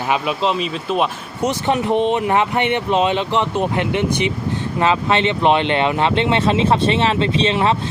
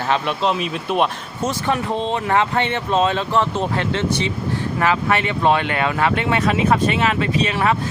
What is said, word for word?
นะครับแล้วก็มีเป็นตัว Cruise Control นะครับให้เรียบร้อยแล้วก็ตัว Paddle Shift นะครับให้เรียบร้อยแล้วนะครับเลขไมค์คันนี้ขับใช้งานไปเพียงนะครับ